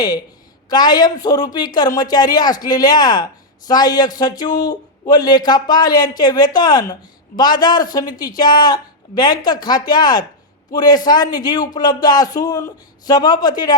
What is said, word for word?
कायमस्वरूपी कर्मचारी असलेल्या सहाय्यक सचिव व लेखापाल यांचे वेतन बाजार समितीच्या बँक खात्यात पुरेसा निधी उपलब्ध असून सभापती डॉ